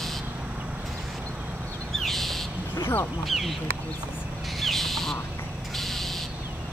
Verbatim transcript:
Yapma, kızım.